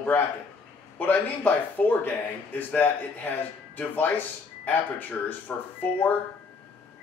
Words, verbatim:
bracket. What I mean by four gang is that it has device apertures for four